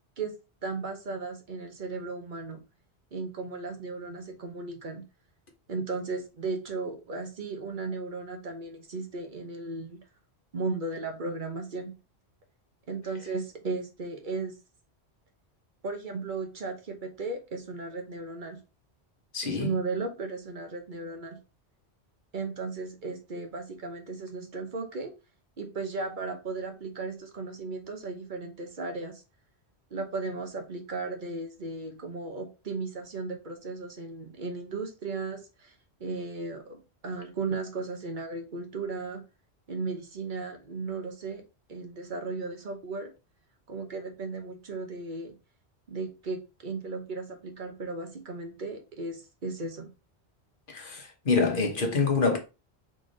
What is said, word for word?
que están basadas en el cerebro humano, en cómo las neuronas se comunican. Entonces, de hecho, así una neurona también existe en el mundo de la programación. Entonces, este es, por ejemplo, ChatGPT es una red neuronal. Es un Sí, modelo, pero es una red neuronal. Entonces, este, básicamente ese es nuestro enfoque y pues ya para poder aplicar estos conocimientos hay diferentes áreas. La podemos aplicar desde como optimización de procesos en, en industrias, eh, algunas cosas en agricultura, en medicina, no lo sé, el desarrollo de software, como que depende mucho de, de qué, en qué lo quieras aplicar, pero básicamente es, es eso. mira, eh, yo tengo una